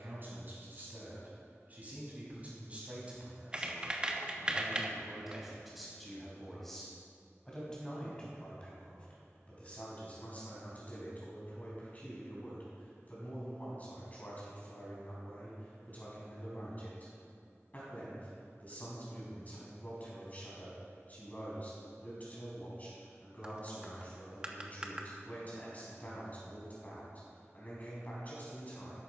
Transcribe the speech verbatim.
countenance was disturbed. She seemed to be putting restraint upon herself, and evidently for an effort to subdue her voice. "I don't deny it," replied Pencroft, "but the savages must know how to do it, or employ peculiar wood, for more than once I have tried to get fire in that way, but I can never manage it." At length, the sun's movements having robbed her of shadow, she rose, looked at her watch, and glanced round for a hope of retreat, went to Epsom Downs and walked about, and then came back just in time,